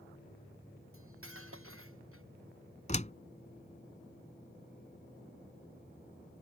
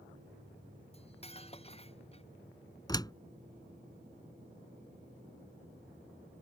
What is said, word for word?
(no speech)